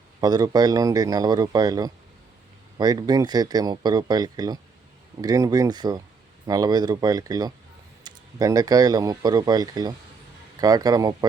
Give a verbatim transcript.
పది రూపాయల నుండి నలభై రూపాయలు, వైట్ బీన్స్ అయితే ముప్పై రూపాయల కిలో, గ్రీన్ బీన్స్ నలభై ఐదు రూపాయల కిలో, బెండకాయలు ముప్పై రూపాయల కిలో, కాకర ముప్పై